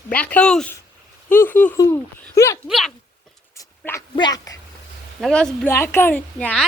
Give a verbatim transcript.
Black house. Hoo hoo hoo. Black black. Black black. That was black on it. Yeah.